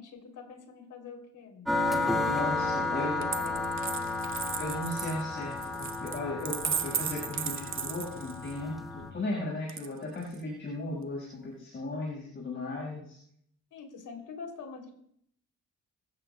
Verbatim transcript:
Tu tá pensando em fazer o quê? Eu, eu não sei ao certo, porque olha, eu, eu fazia corrida de rua por um tempo. Tu lembra, né? Que eu até participei de uma ou duas competições e tudo mais. Sim, tu sempre gostou muito